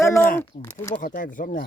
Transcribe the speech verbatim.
แล้วลงผู้บ่เข้าใจสมเนี่ย